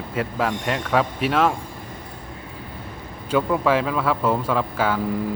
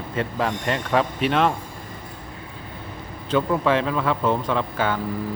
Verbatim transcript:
เพชรบ้านแพงครับพี่น้องจบลงไปแม่นบ่ครับผมสำหรับการ